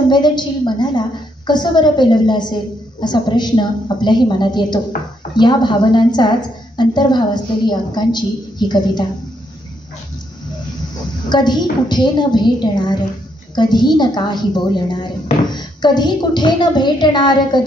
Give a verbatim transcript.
संवेदनशील मनाला कसं बरं पेलवलं असेल असा प्रश्न आपल्याही मनात येतो. या भावनांचाच अंतर्भाव असलेली अंकांची ही कविता. कधी कुठे न भेटणार, कधी न काही बोलणार, कधी कुठे न भेटणार,